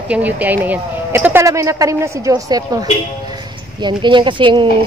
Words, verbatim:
Yung U T I na yan. Ito pala may natanim na si Joseph. Oh. Yan, ganyan kasi yung